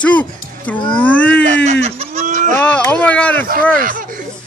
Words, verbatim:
two, three. Uh, oh my God, it's first.